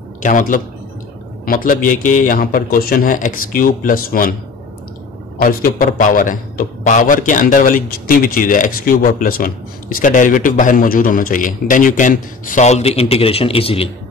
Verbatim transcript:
क्या मतलब? मतलब ये कि यहाँ पर क्वेश्चन है एक्स क्यूब प्लस वन और इसके ऊपर पावर है, तो पावर के अंदर वाली जितनी भी चीज़ है एक्स क्यूब और प्लस वन, इसका डेरिवेटिव बाहर मौजूद होना चाहिए, then you can solve the integration easily.